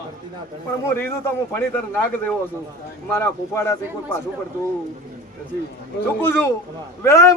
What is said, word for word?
પણ હું રીધું તો હું ભણીતર નાગ જેવો છું. મારા ફૂફાડાથી કોઈ પાછું પડતું નથી. ચૂકું છું વેળા